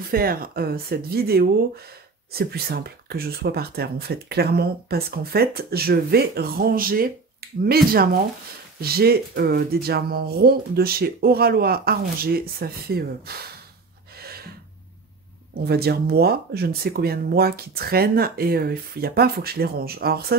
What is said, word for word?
faire euh, cette vidéo, c'est plus simple que je sois par terre, en fait, clairement, parce qu'en fait, je vais ranger mes diamants. J'ai euh, des diamants ronds de chez Oraloa à ranger. Ça fait, euh, on va dire mois, je ne sais combien de mois qui traînent, et il euh, n'y a pas, il faut que je les range. Alors ça,